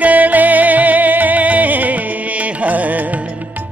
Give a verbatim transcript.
ಮಕ್ಕಳೇ